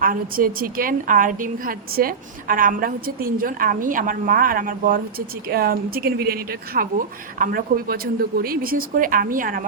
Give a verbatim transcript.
আর হচ্ছে চিকেন আর ডিম খাচ্ছে। আর আমরা হচ্ছে তিনজন, আমি, আমার মা আর আমার বর হচ্ছে চিকেন চিকেন বিরিয়ানিটা খাবো। আমরা খুবই পছন্দ করি, বিশেষ করে আমি আর আমার